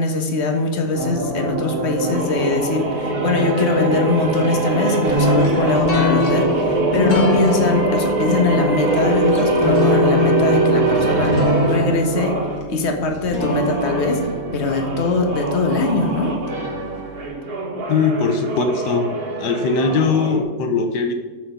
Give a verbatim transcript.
necesidad muchas veces en otros países de decir, bueno, yo quiero vender un montón este mes, entonces a ver cómo le hago para vender, pero no piensan, o sea, piensan en la meta de ventas, pero no en la meta de que la persona regrese y sea parte de tu meta tal vez, pero de todo, de todo el año, ¿no? Sí, por supuesto. Al final yo, por lo que vi